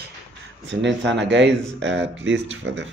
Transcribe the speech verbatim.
Asante sana guys, uh, at least for the